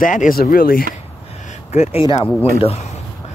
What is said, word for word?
That is a really good eight hour window.